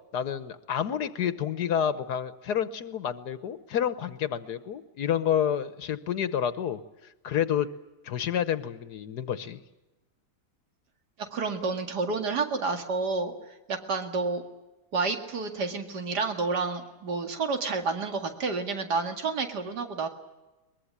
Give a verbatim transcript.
나는 아무리 그게 동기가 뭐 그냥 새로운 친구 만들고 새로운 관계 만들고 이런 것일 뿐이더라도 그래도 조심해야 되는 부분이 있는 것이. 야, 그럼 너는 결혼을 하고 나서 약간 너 와이프 되신 분이랑 너랑 뭐 서로 잘 맞는 것 같아? 왜냐면 나는 처음에 결혼하고